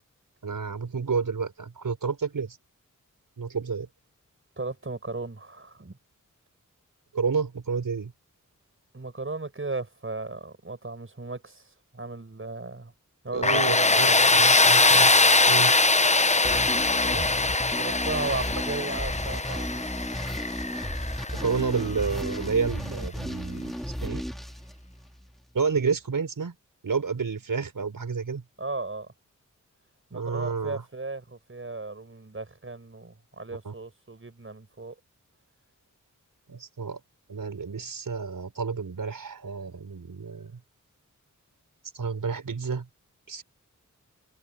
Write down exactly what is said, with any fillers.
انا هموت من جوه دلوقتي. انا كنت طلبت اكل لسه. نطلب زي طلبت مكرونة. مكرونه. مكرونه ايه دي؟ مكرونة كده في مطعم اسمه ماكس، عامل آه، هو بيعمل اه، مكرونة عارف عارف حلوة. عارف اه. مم. طلبتها وعملية مش عارف ايه. مكرونه بال اللي هي ال- اسمها ايه؟ اللي هو النجريسكو باين اسمها، اللي هو بقى بالفراخ او بحاجه زي كده. اه اه، مكرونة فيها اه. فراخ وفيها رومي مدخن وعليها اه صوص وجبنة من فوق. يا اسطى، انا لسه طالب امبارح آه، من لسه طالب امبارح بيتزا.